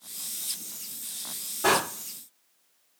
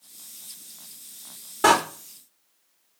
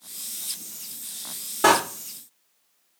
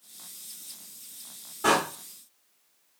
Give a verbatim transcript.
(no speech)